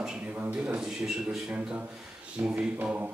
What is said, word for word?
Czyli Ewangelia z dzisiejszego święta mówi o